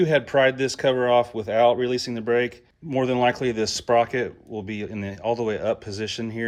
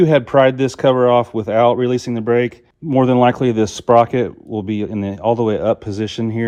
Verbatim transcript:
you had pried this cover off without releasing the brake, more than likely this sprocket will be in the all the way up position here.